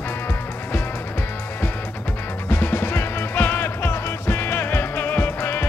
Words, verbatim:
(no speech)